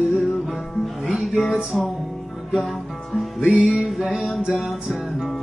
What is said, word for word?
When he gets home, we're gonna leave them downtown.